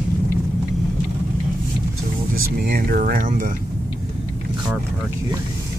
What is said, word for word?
So we'll just meander around the, the car park here.